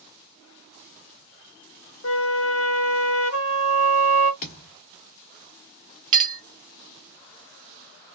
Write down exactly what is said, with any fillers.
(no speech)